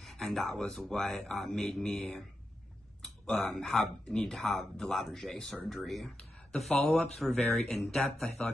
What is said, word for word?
and that was what uh, made me um, have need to have the Labergé surgery. The follow-ups were very in-depth. I felt like